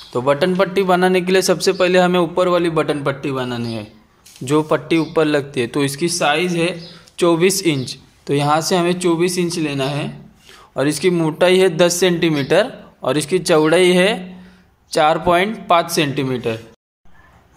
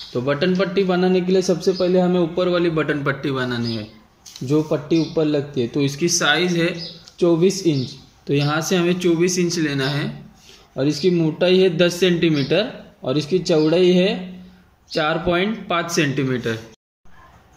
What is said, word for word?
तो बटन पट्टी बनाने के लिए सबसे पहले हमें ऊपर वाली बटन पट्टी बनानी है, जो पट्टी ऊपर लगती है। तो इसकी साइज़ है चौबीस इंच, तो यहाँ से हमें चौबीस इंच लेना है और इसकी मोटाई है दस सेंटीमीटर और इसकी चौड़ाई है चार पॉइंट पाँच सेंटीमीटर।